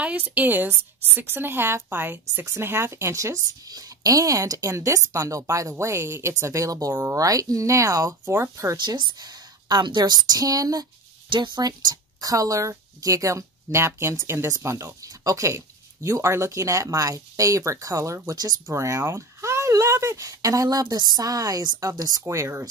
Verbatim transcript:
size is six and a half by six and a half inches. And in this bundle, by the way, it's available right now for purchase. Um, there's ten different color gingham napkins in this bundle. Okay, you are looking at my favorite color, which is brown. I love it. And I love the size of the squares.